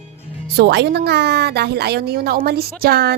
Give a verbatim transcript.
So, ayun na nga, dahil ayaw niyo na umalis dyan,